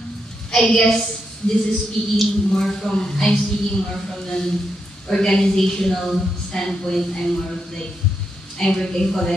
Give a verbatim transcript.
I guess this is speaking more from, I'm speaking more from an organizational standpoint. I'm more of like, I'm working collectively.